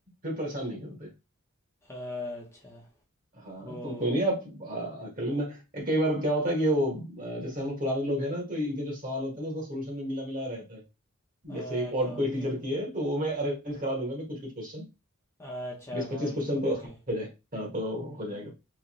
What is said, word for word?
फिर परेशान नहीं करते। अच्छा। हाँ तो कोई नहीं, ओ। आप आ, कर लेना। ए, कई बार क्या होता है कि वो आ, जैसे हम लोग पुराने लोग हैं ना, तो इनके जो सवाल होते हैं ना, उसका सोल्यूशन में मिला मिला रहता है। जैसे एक और अच्छा, कोई ओके टीचर की ओके। है, तो वो मैं अरेंज करा दूंगा मैं कुछ कुछ क्वेश्चन। अच्छा, बीस हाँ, पच्चीस क्वेश्चन तो ओके। हो जाए, हाँ तो हो जाएगा।